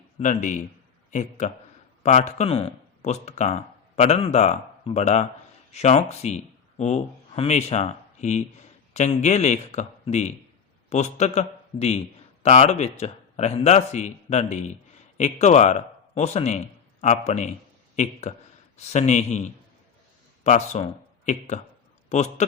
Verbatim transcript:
ਡੰਡੀ। ਇੱਕ ਪਾਠਕ ਨੂੰ ਪੁਸਤਕਾਂ ਪੜ੍ਹਨ ਦਾ ਬੜਾ ਸ਼ੌਂਕ ਸੀ। ਉਹ ਹਮੇਸ਼ਾ ਹੀ ਚੰਗੇ ਲੇਖਕ ਦੀ ਪੁਸਤਕ ਦੀ ਤਾੜ ਵਿੱਚ ਰਹਿੰਦਾ ਸੀ। ਡੰਡੀ। ਇੱਕ ਵਾਰ ਉਸ ਨੇ ਆਪਣੇ ਇੱਕ ਸਨੇਹੀ ਪਾਸੋਂ ਇੱਕ ਪੁਸਤਕ